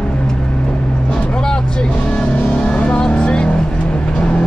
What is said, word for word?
Provátři, provátři.